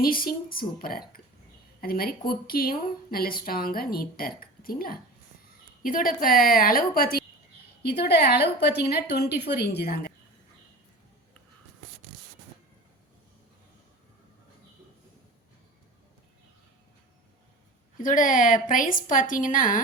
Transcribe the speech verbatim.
Finishing சூப்பராக இருக்குது. அதே மாதிரி கொக்கியும் நல்ல ஸ்ட்ராங்காக நீட்டாக இருக்குது. பார்த்தீங்களா? இதோட இப்போ அளவு பார்த்தி இதோட அளவு பார்த்தீங்கன்னா டுவெண்ட்டி ஃபோர் இன்ச்சு தாங்க. இதோட ப்ரைஸ் பார்த்தீங்கன்னா